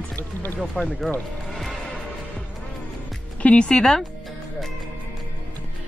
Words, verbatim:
Let's see if I go find the girls. Can you see them? Yeah.